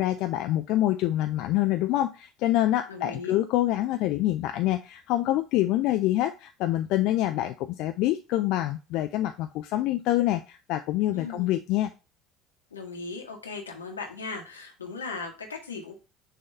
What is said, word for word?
ra cho bạn một cái môi trường lành mạnh hơn rồi, đúng hông? Cho nên á, Đồng bạn ý. cứ cố gắng ở thời điểm hiện tại nè, hông có bất kỳ vấn đề gì hết và mình tin đó nha, bạn cũng sẽ biết cân bằng về cái mặt mà cuộc sống riêng tư nè, và cũng như về công Ừm. việc nha. Đồng ý, ô kê, cảm ơn bạn nha. Đúng là cái cách gì cũng